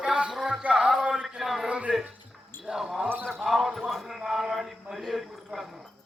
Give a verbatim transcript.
காசுக்கு ஆரோக்கியம் இருந்து இதை வளர்த்த காவத்துக்கு வந்து நாலாடி மரியாதை கொடுத்தாங்க.